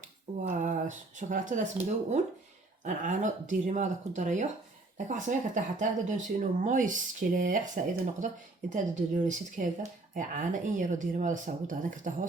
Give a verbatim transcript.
waa shokolaatadaas madow uun aan caano diirimaada ku darayo. laakiin waxaad samayn kartaa xataa hadda doonayso inuu moist jileec saa-ida noqdo intaad doloolisid keega ay caano in yaro diirimaada saa ugu daadan kartaa hoos